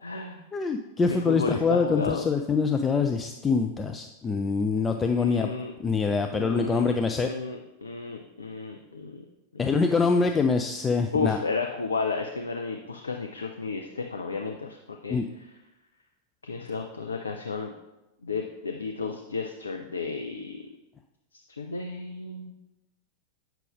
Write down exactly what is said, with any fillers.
¿Qué Qué futbolista ha jugado con tres futbolista. selecciones nacionales distintas? No tengo ni, a- Mm, ni idea, pero el único nombre que me sé. mm, mm, mm, mm, El único mm. nombre que me sé. Uf, Nah. era Kubala. Es que no era ni Puskás, ni Cruyff, ni Di Stéfano, obviamente. Pues porque, Mm, ¿quién es el autor de la canción de The Beatles Yesterday? Yesterday.